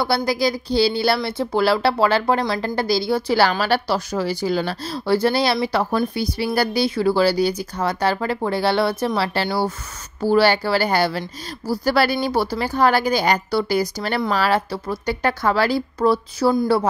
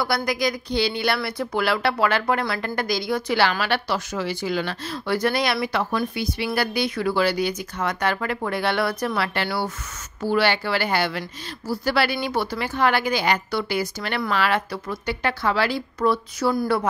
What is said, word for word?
ওখান থেকে খেয়ে নিলাম হচ্ছে পোলাওটা। পড়ার পরে মাটনটা দেরি হচ্ছিলো, আমার আর তস্য হয়েছিল না, ওই জন্যই আমি তখন ফিশ ফিঙ্গার দিয়ে শুরু করে দিয়েছি খাওয়া। তারপরে পড়ে গেল হচ্ছে মাটন, উফ পুরো একেবারে হ্যাভেন। বুঝতে পারিনি প্রথমে খাওয়ার আগে এত টেস্ট, মানে মারাত্মক, প্রত্যেকটা খাবারই প্রচণ্ড ভালো।